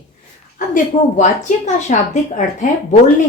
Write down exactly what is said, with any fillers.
अब देखो वाच्य का शाब्दिक अर्थ है बोलने